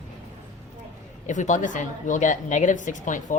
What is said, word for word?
If we plug this in, we will get negative six point four